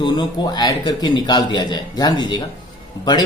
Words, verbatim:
दोनों को ऐड करके निकाल दिया जाए। ध्यान दीजिएगा, बड़े